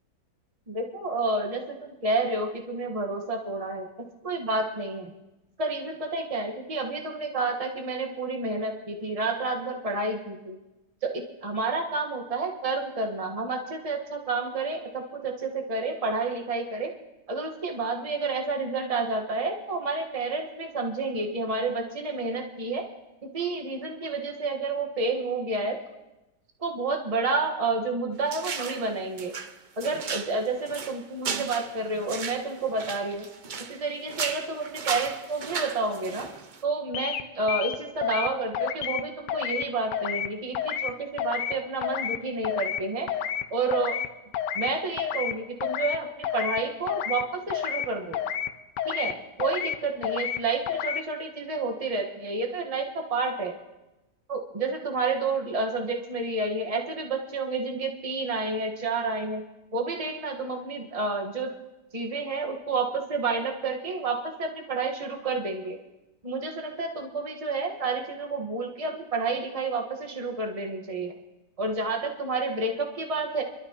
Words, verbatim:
देखो, अ, जैसे तुम कह रहे हो कि तुमने भरोसा तोड़ा है, ऐसी कोई बात नहीं है। इसका रीजन पता है क्या है? क्योंकि अभी तुमने कहा था कि मैंने पूरी मेहनत की थी, रात रात भर पढ़ाई की थी। तो इत, हमारा काम होता है कर्म करना, हम अच्छे से अच्छा काम करें, सब कुछ अच्छे से करें, पढ़ाई लिखाई करें। अगर उसके बाद भी अगर ऐसा रिजल्ट आ जाता है तो हमारे पेरेंट्स भी समझेंगे कि हमारे बच्चे ने मेहनत की है। किसी रीजन की वजह से अगर वो फेल हो गया है तो उसको बहुत बड़ा अ, जो मुद्दा है वो नहीं बनाएंगे। अगर ज- जैसे मैं तुम तुम मुझसे बात कर रहे हो और मैं तुमको बता रही हूँ, इसी तरीके से अगर तुम अपने पेरेंट्स को भी बताओगे ना, तो मैं अ, इस चीज का दावा करती हूँ कि वो भी तुमको यही बात कहेंगे कि इतनी छोटी सी बात पे अपना मन दुखी नहीं करते हैं। और अ, मैं तो ये कहूंगी कि तुम जो है अपनी पढ़ाई को वापस से शुरू कर दो। ठीक है, कोई दिक्कत नहीं है, लाइफ में छोटी छोटी चीजें होती रहती है, ये तो लाइफ का पार्ट है। तो जैसे तुम्हारे दो सब्जेक्ट्स में री आई है, ऐसे भी बच्चे होंगे जिनके तीन आए हैं, चार आए हैं। वो भी देखना, तुम अपनी अ, जो चीजें हैं उसको वापस से बाइंड अप करके वापस से अपनी पढ़ाई शुरू कर देंगे। तो मुझे ऐसा लगता है तुमको भी जो है सारी चीजों को भूल के अपनी पढ़ाई लिखाई वापस से शुरू कर देनी चाहिए। और जहां तक तुम्हारे ब्रेकअप की बात है,